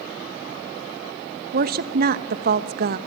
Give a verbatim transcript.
Worship not the false god.